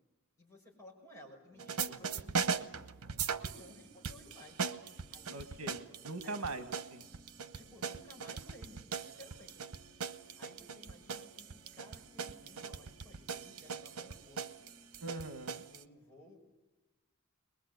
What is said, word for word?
E você fala com ela. E me diz que você não respondeu ele mais. Ok. Nunca mais, assim. Tipo, nunca mais pra ele. Literalmente. Aí você imagina esse cara que ele fala isso pra gente. Ele já tava no voo. Uhum. No voo.